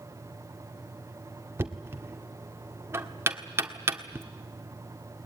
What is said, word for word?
(no speech)